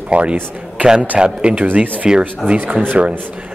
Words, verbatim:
parties can tap into these fears, these concerns,